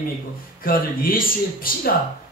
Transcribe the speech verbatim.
그 아들 예수의 피가